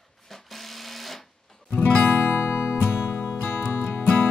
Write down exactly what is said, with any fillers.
(no speech)